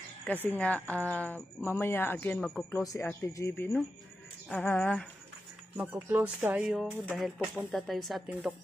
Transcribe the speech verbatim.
Kasi nga, uh, mamaya again magko-close si Ate G B, no? Uh, magko-close tayo dahil pupunta tayo sa ating doktor.